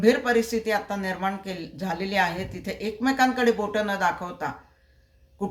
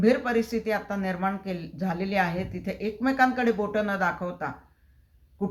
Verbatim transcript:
गंभीर परिस्थिती आता निर्माण केली झालेली आहे. तिथे एकमेकांकडे बोटं न दाखवता